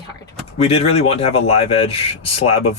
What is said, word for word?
hard. We did really want to have a Live Edge slab of